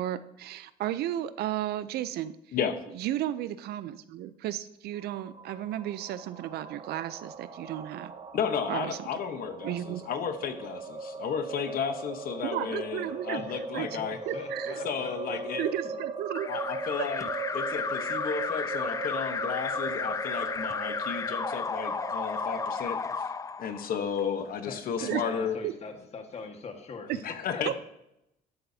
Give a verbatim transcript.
Or are you, uh, Jason? Yeah. You don't read the comments, right? Because you don't. I remember you said something about your glasses that you don't have. No, no, I, I don't wear glasses. I wear fake glasses. I wear fake glasses so that way I look like I. So like it, I, I feel like it's a placebo effect. So when I put on glasses, I feel like my I Q jumps up like uh, five percent, and so I just feel smarter. That's that's selling yourself short.